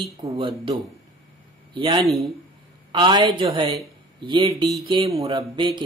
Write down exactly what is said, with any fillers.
कुव्वत दो, यानी आई जो है ये डी के मुरब्बे के